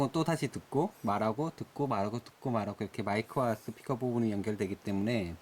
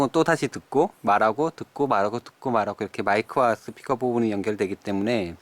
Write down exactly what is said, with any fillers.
또 다시 듣고 말하고 듣고 말하고 듣고 말하고 이렇게 마이크와 스피커 부분이 연결되기 때문에